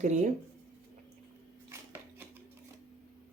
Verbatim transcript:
Gri.